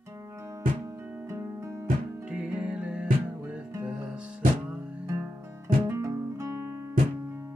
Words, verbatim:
(no speech)